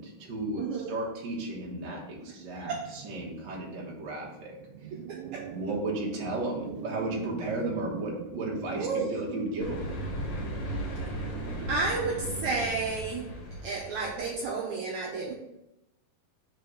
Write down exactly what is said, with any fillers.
to start teaching in that exact same kind of demographic, what would you tell them? How would you prepare them, or what, what advice do you feel like you would give them? I would say, eh, like they told me and I didn't.